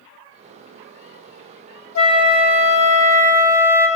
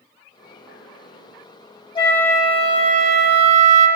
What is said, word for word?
(no speech)